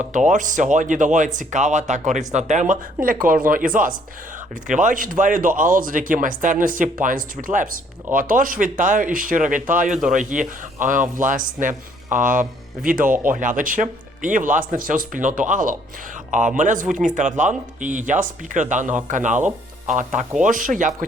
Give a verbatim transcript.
Тож, сьогодні доволі цікава та корисна тема для кожного із вас. Відкриваючи двері до Allo завдяки майстерності Pine Street Labs. Отож, вітаю і щиро вітаю, дорогі, а, власне, а, відеооглядачі і, власне, всю спільноту Allo. А, мене звуть містер Атлант, і я спікер даного каналу. А також я б хотів